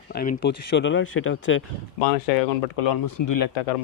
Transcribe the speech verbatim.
I mean পঁচিশশো dollar, সেটা হচ্ছে বাংলাদেশ টাকা কনভার্ট করলে অলমোস্ট দুই লাখ টাকার